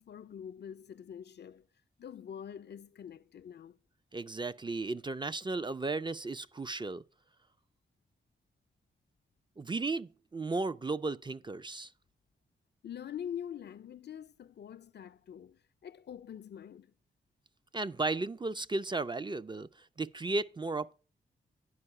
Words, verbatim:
for global citizenship. The world is connected now. Exactly. International awareness is crucial. We need more global thinkers. Learning new languages supports that too. It opens mind. And bilingual skills are valuable. They create more